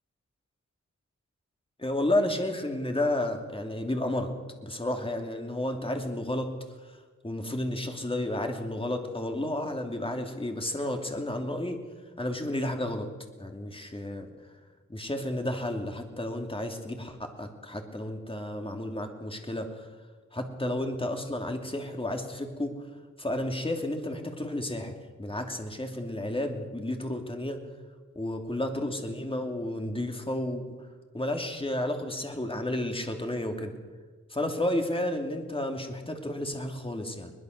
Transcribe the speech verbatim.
يعني والله انا شايف ان ده يعني بيبقى مرض بصراحه، يعني ان هو انت عارف انه غلط، والمفروض ان الشخص ده بيبقى عارف انه غلط، او الله اعلم بيبقى عارف ايه. بس انا لو تسالني عن رايي، انا بشوف ان دي حاجه غلط. يعني مش مش شايف ان ده حل. حتى لو انت عايز تجيب حقك، حتى لو انت معمول معاك مشكله، حتى لو انت اصلا عليك سحر وعايز تفكه، فانا مش شايف ان انت محتاج تروح لساحر. بالعكس، انا شايف ان العلاج ليه طرق تانية، وكلها طرق سليمة ونضيفة و... وملهاش علاقة بالسحر والأعمال الشيطانية وكده. فأنا في رأيي فعلا إن أنت مش محتاج تروح لساحر خالص يعني.